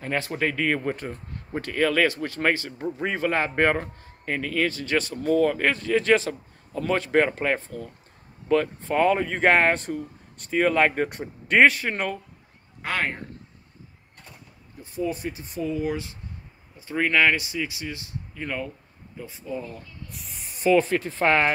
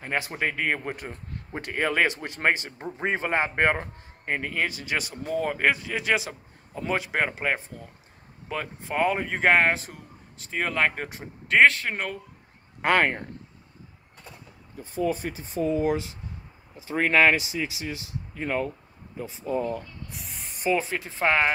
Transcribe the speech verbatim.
And that's what they did with the with the L S, which makes it breathe a lot better, and the engine just a more, it's, it's just a, a much better platform. But for all of you guys who still like the traditional iron, the four fifty-fours, the three ninety-sixes, you know, the uh, four fifty-five,